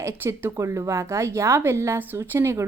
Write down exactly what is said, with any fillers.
ಎಚ್ಚೆತ್ತುಕೊಳ್ಳುವಾಗ ಯಾವೆಲ್ಲ ಸೂಚನೆಗಳು